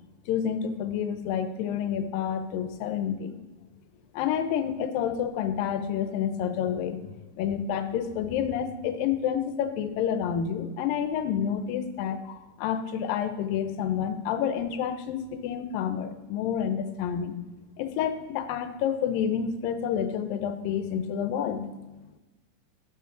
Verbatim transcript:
Choosing to forgive is like clearing a path to serenity. And I think it's also contagious in a subtle way. When you practice forgiveness, it influences the people around you. And I have noticed that after I forgave someone, our interactions became calmer, more understanding. It's like the act of forgiving spreads a little bit of peace into the world.